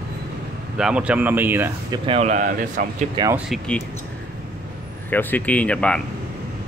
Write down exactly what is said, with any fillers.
giá một trăm năm mươi nghìn ạ. Tiếp theo là lên sóng chiếc kéo Shiki, kéo Shiki Nhật Bản.